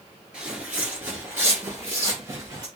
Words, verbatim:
(no speech)